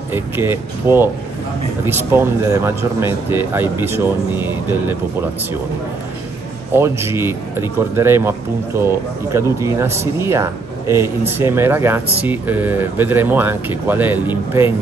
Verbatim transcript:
e che può rispondere maggiormente ai bisogni delle popolazioni. Oggi ricorderemo appunto i caduti di Nassiriya e insieme ai ragazzi eh, vedremo anche qual è l'impegno